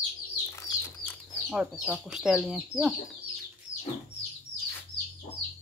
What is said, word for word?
Olha, pessoal, a costelinha aqui, ó.